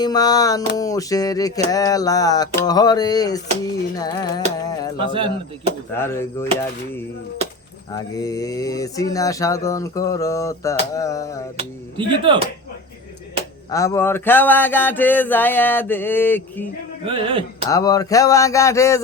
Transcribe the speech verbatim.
মানুষের খেলা করেছি না তার গয়াগি আগে সিনা সাধন করো তারি ঠিকই তো আবার খাওয়া গাঠে যায় দেখি আবার খাওয়া গাঠে